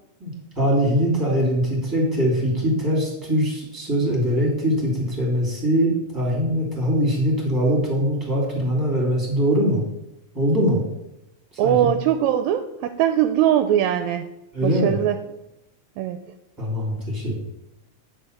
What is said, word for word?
Talihli Tahir'in titrek tevfiki ters tür söz ederek tir tir titremesi, tahin ve tahıl işini Turhalı Tombul Tuhaf Turhan'a vermesi doğru mu? Oldu mu? Sence? Oo çok oldu. Hatta hızlı oldu yani. Öyle mi? Başarılı. Evet. Tamam, teşekkür